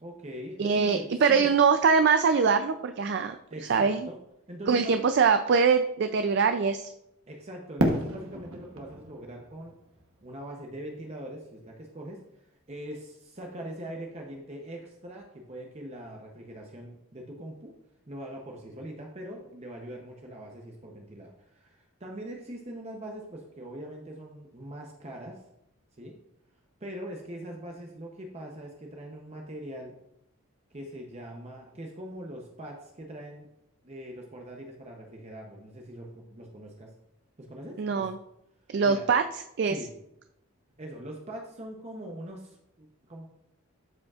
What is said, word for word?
Ok, Eh, sí, y- pero sí, no está de más ayudarlo porque, ajá, ¿sabes? exacto. Con Entonces, el tiempo se va, puede deteriorar y eso. exacto, entonces básicamente lo que vas a lograr con una base de ventiladores, si es la que escoges, es sacar ese aire caliente extra que puede que la refrigeración de tu compu no haga por sí solita, pero le va a ayudar mucho la base si es por ventilador. También existen unas bases pues que obviamente son más caras, ¿sí? Pero es que esas bases lo que pasa es que traen un material que se llama, que es como los pads que traen eh, los portátiles para refrigerarlos. No sé si lo- los conozcas. ¿Los conoces? ¿Los? No. Los Mira, pads sí, es, eso. Los pads son como unos, como